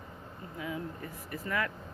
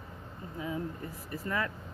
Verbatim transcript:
Um, it's, it's not